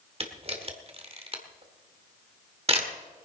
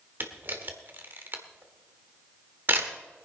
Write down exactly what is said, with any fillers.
(no speech)